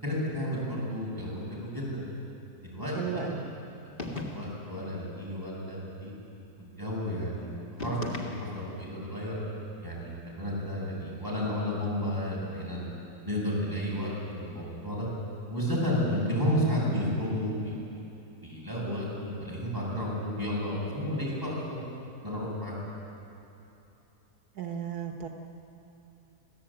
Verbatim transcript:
كانت بتعمل برضه جو حلو جدًا، الوقت ده لأ، الوقت ولا دي ولا دي، والجو يعني حركة الحفلة بقت تتغيّر، يعني كمان ده يعني ولا أنا ولا هم بقينا نقدر نلاقي وقت للموضوع ده، وبالذات أنا يمكن هم ساعات بيخرجوا بي بيلاقوا وقت بالاقيهم بعدين على طول يالّا فما بالاقيش وقت خالص إن أنا أروح معاهم. آآ طب